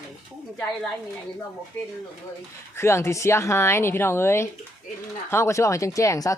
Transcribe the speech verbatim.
ภูมิใจไรเนี่ยยังว่าบ่เป็นเลยเครื่องที่เสียหายนี่พี่น้องเอ้ยเฮาก็สิว่าให้แจ้งๆซะ